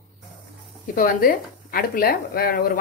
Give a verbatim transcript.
இப்போ வந்து அடுப்புல ஒரு